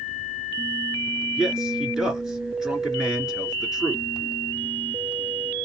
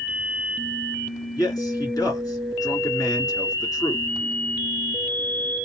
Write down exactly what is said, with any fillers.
Yes, he does. Drunken man tells the truth.